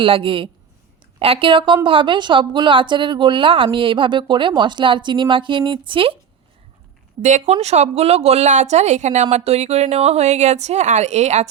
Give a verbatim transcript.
লাগে। একই রকমভাবে সবগুলো আচারের গোল্লা আমি এইভাবে করে মশলা আর চিনি মাখিয়ে নিচ্ছি। দেখুন সবগুলো গোল্লা আচার এখানে আমার তৈরি করে নেওয়া হয়ে গেছে। আর এই